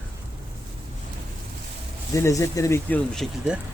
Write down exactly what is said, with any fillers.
Bir de lezzetleri bekliyoruz bu şekilde.